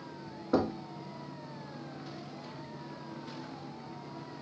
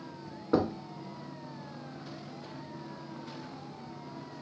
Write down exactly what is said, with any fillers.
(no speech)